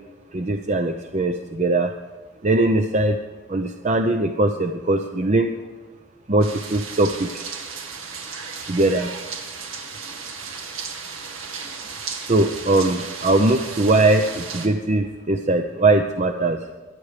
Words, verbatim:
creativity, and experience together. Learning inside understanding a concept because you link multiple topics together. So um, I'll move to why integrative insight, why it matters.